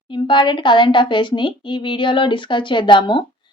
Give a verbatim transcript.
Important current అఫైర్స్ని ఈ వీడియోలో discuss చేద్దాము.